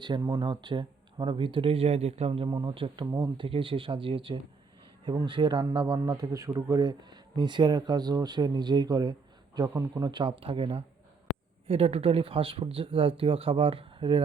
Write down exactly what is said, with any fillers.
মনে হচ্ছে। আমরা ভিতরেই যাই, দেখলাম যে মনে হচ্ছে একটা মন থেকেই সে সাজিয়েছে এবং সে রান্না বান্না থেকে শুরু করে মিক্সারের কাজও সে নিজেই করে যখন কোনো চাপ থাকে না। এটা টোটালি ফাস্টফুড জাতীয় খাবারের